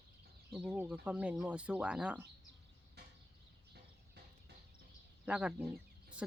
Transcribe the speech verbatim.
บ่ฮู้ก็คอมเมนต์มั่วซั่วเนาะแล้วก็